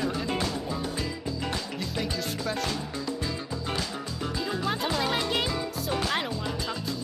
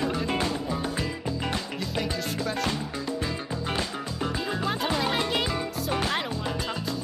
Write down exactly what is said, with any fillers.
tell anyone what? You think you're special? You don't want to Hello. play my game, so I don't want to talk to you.